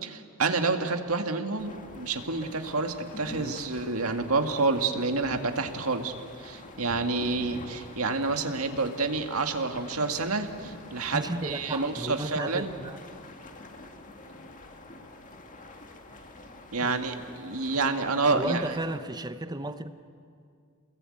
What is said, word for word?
انا لو دخلت واحده منهم مش هكون محتاج خالص اتخذ يعني جواب خالص، لان انا هبقى تحت خالص. يعني يعني انا مثلا هيبقى قدامي عشرة خمستاشر سنه لحد ما اوصل فعلا، يعني يعني انا هو انت يعني فعلا في الشركات المالتي